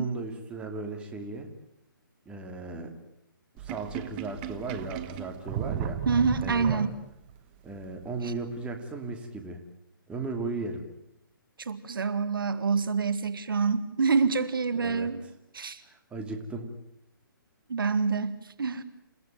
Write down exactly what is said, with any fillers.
Bunun da üstüne böyle şeyi e, salça kızartıyorlar, yağ kızartıyorlar ya. Hı hı, aynen. E, onu yapacaksın mis gibi. Ömür boyu yerim. Çok güzel valla olsa da yesek şu an. Çok iyiydi. Evet. Acıktım. Ben de.